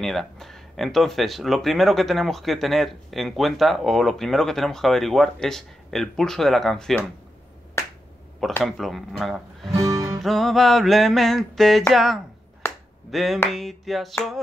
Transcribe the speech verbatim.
Entonces, lo primero que tenemos que tener en cuenta, o lo primero que tenemos que averiguar, es el pulso de la canción. Por ejemplo, una... Probablemente ya de mí te has